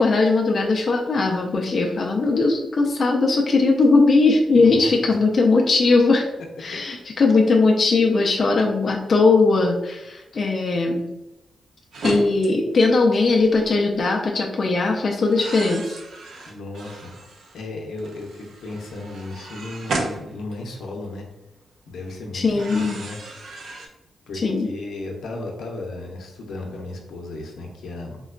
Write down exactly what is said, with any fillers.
Acordava de madrugada, eu chorava, porque eu ficava, meu Deus, tô cansada, eu só queria dormir. E a gente fica muito emotiva, fica muito emotiva, chora à toa. é, e tendo alguém ali para te ajudar, para te apoiar, faz toda a diferença. Nossa, é, eu, eu fico pensando nisso em, em mãe solo, né? Deve ser muito difícil, Sim, né? Porque sim. eu tava, tava estudando com a minha esposa isso, né? Que a,